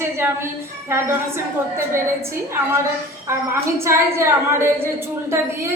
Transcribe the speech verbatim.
যে আমি hair donation করতে পেরেছি। আমার আমি চাই যে আমার এই যে চুলটা দিয়ে